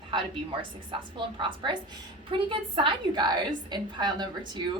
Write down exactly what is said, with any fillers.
how to be more successful and prosperous. Pretty good sign, you guys, in pile number two.